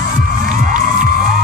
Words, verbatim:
(no speech)